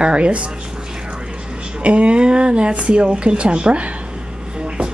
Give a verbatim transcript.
Arias. And that's the old Contempra.